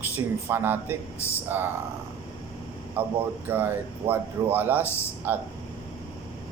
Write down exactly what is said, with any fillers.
boxing fanatics uh, about kay Cuadro Alas at